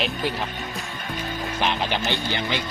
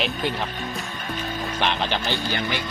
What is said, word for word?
เล็กขึ้นครับองศาก็จะไม่เอียงไม่